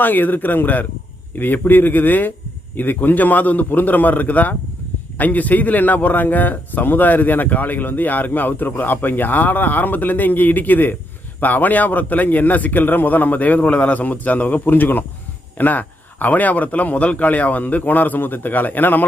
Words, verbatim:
நாங்கள் எதிர்க்கிறோங்கிறார். இது எப்படி இருக்குது? இது கொஞ்சமாவது வந்து பொருந்துற மாதிரி இருக்குதா? அங்கே செய்தியில் என்ன போடுறாங்க? சமுதாய ரீதியான காளைகள் வந்து யாருக்குமே அவுத்துறப்படும். அப்போ இங்கே ஆட ஆரம்பத்துலேருந்தே இங்கே இடிக்குது. இப்போ அவனியாபுரத்தில் இங்கே என்ன சிக்கல்ன்ற முதல் நம்ம தேவேந்திர வேலை சமூகத்தை சார்ந்தவங்க புரிஞ்சுக்கணும். ஏன்னா அவனியாபுரத்தில் முதல் காளையாக வந்து கோனார் சமூகத்தை காளை. ஏன்னா நம்ம